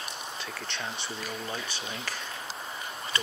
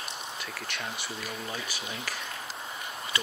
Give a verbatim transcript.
Take a chance with the old lights, I think.